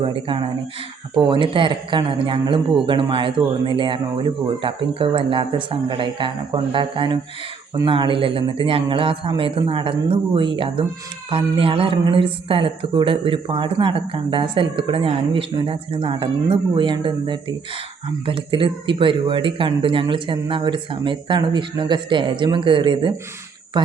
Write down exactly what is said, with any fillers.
പരിപാടി കാണാൻ. അപ്പോൾ ഓന് തിരക്കാണ് പറഞ്ഞു, ഞങ്ങളും പോകണം മഴ തോന്നുന്നില്ല കാരണം ഓല് പോയിട്ട്. അപ്പോൾ എനിക്കത് വല്ലാത്തൊരു സങ്കടമായി, കാരണം കൊണ്ടാക്കാനും ഒന്നും ആളില്ലല്ലോ. എന്നിട്ട് ഞങ്ങൾ ആ സമയത്ത് നടന്നു പോയി. അതും പന്നിയാൾ ഇറങ്ങുന്ന ഒരു സ്ഥലത്ത് കൂടെ ഒരുപാട് നടക്കണ്ട ആ സ്ഥലത്ത് കൂടെ ഞാനും വിഷ്ണുവിൻ്റെ അച്ഛനും നടന്നു പോയാണ്ട് എന്താട്ടി അമ്പലത്തിലെത്തി പരിപാടി കണ്ടു. ഞങ്ങൾ ചെന്ന ആ ഒരു സമയത്താണ് വിഷ്ണുവൊക്കെ സ്റ്റേജിൽ കയറിയത്.